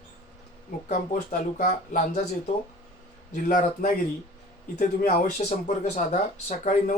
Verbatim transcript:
मुक्काम पोस्ट तालुका लांजाच येतो, जिल्हा रत्नागिरी. इथे तुम्ही अवश्य संपर्क साधा. सकाळी नऊ